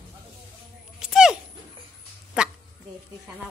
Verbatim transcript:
Kecil. Pak.